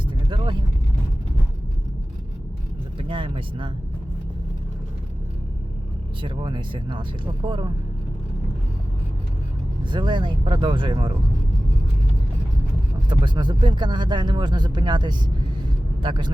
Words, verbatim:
Дороги. Зупиняємось на червоний сигнал світлофору. Зелений, продовжуємо рух. Автобусна зупинка, нагадаю, не можна зупинятись. Також